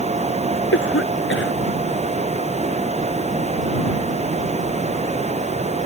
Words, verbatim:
(no speech)